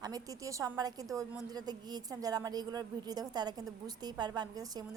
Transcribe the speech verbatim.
আমি তৃতীয় সোমবারে কিন্তু ওই মন্দিরটাতে গিয়েছিলাম। যারা আমার রেগুলার ভিডিও দেখো তারা কিন্তু বুঝতেই পারবে আমি কিন্তু সেই মন্দির